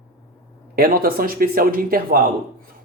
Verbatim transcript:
É a notação especial de intervalo.